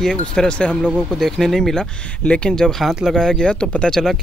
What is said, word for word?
ये उस तरह से हम लोगों को देखने नहीं मिला, लेकिन जब हाथ लगाया गया तो पता चला कि